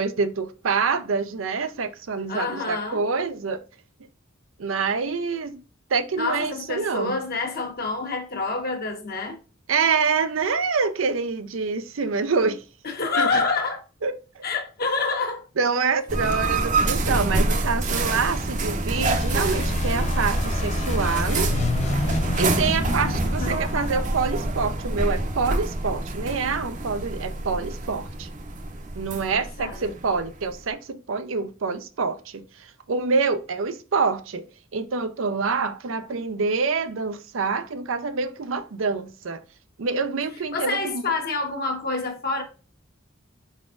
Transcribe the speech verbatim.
deturpadas, né? Sexualizadas da coisa. Mas até que não é isso, não. As pessoas, né, são tão retrógradas, né? É, né, queridíssima Luiz? Não é retrógrada. Então, mas no caso lá se divide, realmente tem a parte sexual e tem a parte que você quer fazer o poliesporte. O meu é poliesporte, nem é um poli, é poliesporte. Não é sexy poli, tem o sexy poli e o poliesporte. O meu é o esporte. Então, eu tô lá para aprender a dançar, que no caso é meio que uma dança. Eu meio que eu entendo... Vocês fazem alguma coisa fora